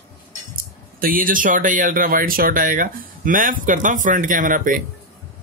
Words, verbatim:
तो ये जो शॉट है ये अल्ट्रा वाइड शॉट आएगा। मैं करता हूँ फ्रंट कैमरा पे।